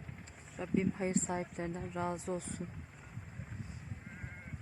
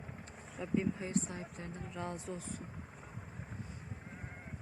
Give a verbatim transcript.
Rabbim hayır sahiplerinden razı olsun.